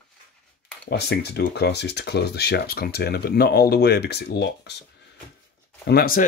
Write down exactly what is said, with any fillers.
Last thing to do, of course, is to close the sharps container, but not all the way because it locks. And that's it.